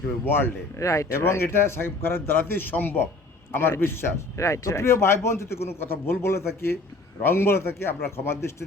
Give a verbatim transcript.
ওয়ার্ল্ডে, এবং এটা সাকিব খানের দ্বারাতেই সম্ভব আমার বিশ্বাস। তো প্রিয় ভাই বোন, যদি কোনো কথা ভুল বলে থাকি, রং বলে থাকি, আপনারা ক্ষমার দৃষ্টি